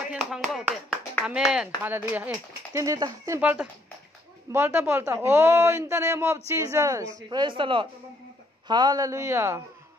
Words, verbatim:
天长寿，对，阿门，哈利路亚，哎，点点的，点包的，包的包的，哦 ，in the name of Jesus，praise the Lord，哈利路亚。